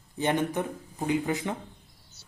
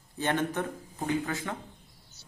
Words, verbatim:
यानंतर पुढील प्रश्न,